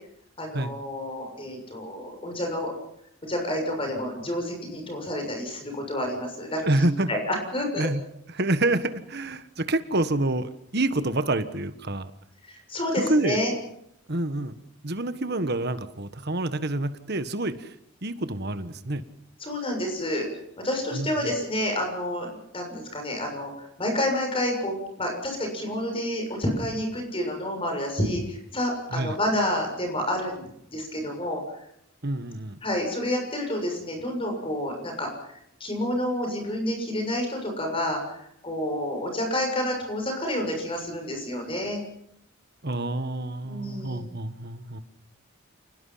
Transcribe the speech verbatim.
あはい。の、えっと、お茶のお茶会とかでも上席に通されたりすることはあります。ラッキーみたいな。え。じゃ、結構その、いいことばかりというか、そうで特にすね。うんうん、自分の気分がなんかこう高まるだけじゃなくて、すごいいいこともあるんですね。そうなんです。私としてはでうんうん。すね、あの、なんですかね、あの、毎回毎回こう、ま、確かに着物でお茶会に行くっていうのはノーマルだし、さあの、はい。マナーでもあるんですけども、うんうんうん。はい、それやってるとですね、どんどんこう、なんか、着物を自分で着れない人とかが、こう、お茶会から遠ざかるような気がするんですよね。ああ、うーん。はあはあはあはあ。